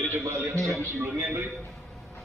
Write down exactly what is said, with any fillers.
Coba lihat sebelumnya, Bri.